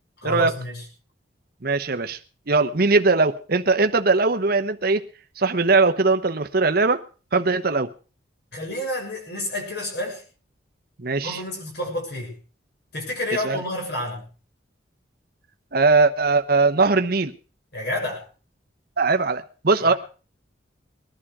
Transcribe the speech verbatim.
ايه رايك؟ خلاص ماشي. ماشي يا باشا، يلا مين يبدا الاول؟ انت انت ابدا الاول بما ان انت ايه صاحب اللعبه وكده، وانت اللي مخترع اللعبه، فابدا انت الاول. خلينا ن- نسال كده سؤال. معظم ماشي. الناس بتتلخبط فيه. تفتكر ايه اطول اسال. نهر في العالم؟ آه آه آه نهر النيل. يا جدع. عيب عليك، بص صح. أه.